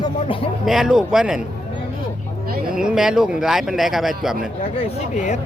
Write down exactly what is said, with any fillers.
แม่ลูกว่านั่นแม่ลูกหลายปานใดครับไอ้จวบนั่นอยากได้สิบเอ็ด